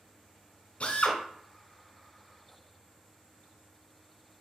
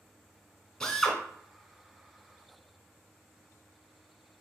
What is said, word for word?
(no speech)